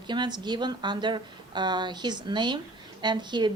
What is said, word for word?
Documents given under uh, his name, and he